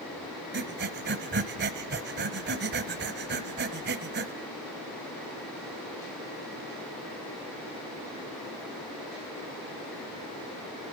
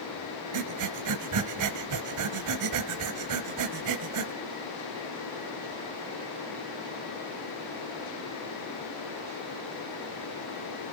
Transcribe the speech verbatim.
(no speech)